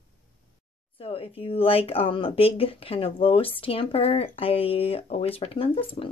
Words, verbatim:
So if you like um, a big kind of low stamper, I always recommend this one.